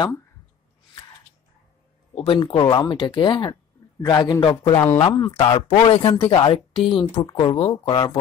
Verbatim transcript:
Open করলাম, এটাকে drag and drop করে আনলাম। তারপর এখান থেকে আরেকটি ইনপুট করব, করার পর